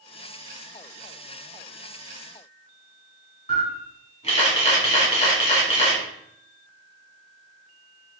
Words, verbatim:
(no speech)